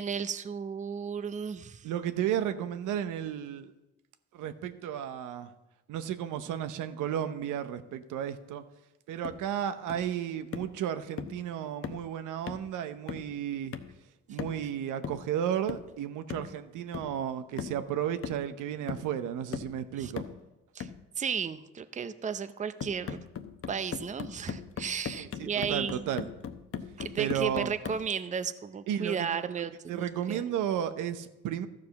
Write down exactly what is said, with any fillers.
En el sur... Lo que te voy a recomendar en el... respecto a... No sé cómo son allá en Colombia respecto a esto, pero acá hay mucho argentino muy buena onda y muy, muy acogedor, y mucho argentino que se aprovecha del que viene de afuera. No sé si me explico. Sí, creo que pasa en cualquier país, ¿no? Sí, y total, ahí, total. ¿Qué, te, pero, ¿Qué me recomiendas? ¿Cómo cuidarme? Lo que te recomiendo es... Prim-